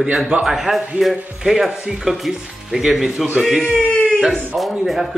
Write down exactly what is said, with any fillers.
But I have here K F C cookies. They gave me two cookies. That's only they have